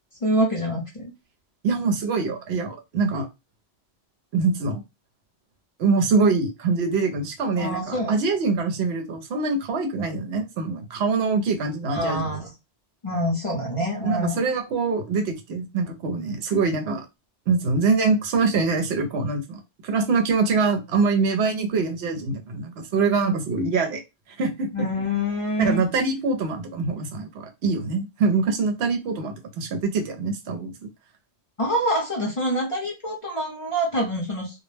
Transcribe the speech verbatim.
そういうわけじゃなくて。いや、もうすごいよ。いや、なんか、なんつうの、もうすごい感じで出てくる。しかもね、なんかアジア人からしてみるとそんなに可愛くないよね。その顔の大きい感じのアジア人。うん、そうだね。なんかそれがこう出てきて、なんかこうね、すごいなんか、なんつうの、全然その人に対するこう、なんつうの、プラスの気持ちがあんまり芽生えにくいアジア人だから、なんかそれがなんかすごい嫌で。なんかナタリー・ポートマンとかの方がさ、やっぱいいよね。昔ナタリー・ポートマンとか確か出てたよね、スター・ウォーズ。ああ、そうだ、そのナタリー・ポートマンが多分その